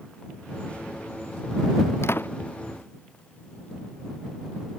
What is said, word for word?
(no speech)